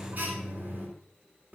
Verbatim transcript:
(no speech)